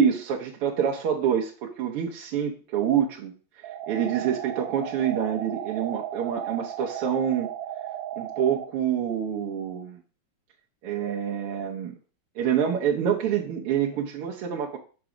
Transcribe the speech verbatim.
Isso, só que a gente vai alterar só dois, porque o vinte e cinco, que é o último, ele diz respeito à continuidade, ele, ele é, uma, é, uma, é uma situação um pouco... É, ele não, é, não que ele, ele continua sendo uma